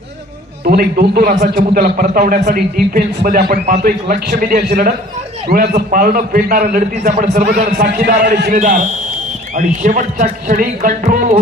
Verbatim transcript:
दोन एक दोन दोन असा चमू त्याला परतावण्यासाठी डिफेन्स मध्ये आपण पाहतो एक लक्ष्यभेदी अशी लढत, डोळ्याचं पारणं फेडणाऱ्या लढतीचे आपण सर्वजण साक्षीदार आणि शिलेदार, आणि शेवटच्या क्षणी कंट्रोल